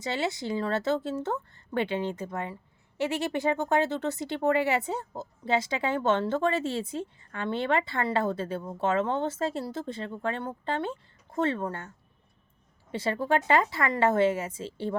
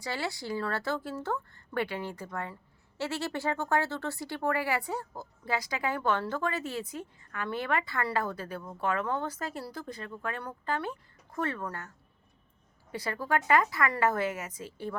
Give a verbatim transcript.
চাইলে শিলনোড়াতেও কিন্তু বেটে নিতে পারেন। এদিকে প্রেসার কুকারে দুটো সিটি পড়ে গেছে, গ্যাসটাকে আমি বন্ধ করে দিয়েছি। আমি এবার ঠান্ডা হতে দেব। গরম অবস্থায় কিন্তু প্রেসার কুকারের মুখটা আমি খুলবো না। প্রেসার কুকারটা ঠান্ডা হয়ে গেছে। এবার